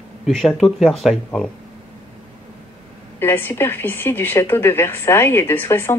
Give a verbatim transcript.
Du château de Versailles, pardon. La superficie du château de Versailles est de soixante